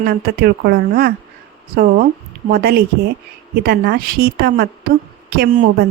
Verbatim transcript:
ಅಂತ ತಿಳ್ಕೊಳ್ಳೋಣ. ಸೊ ಮೊದಲಿಗೆ ಇದನ್ನು ಶೀತ ಮತ್ತು ಕೆಮ್ಮು ಬಂದ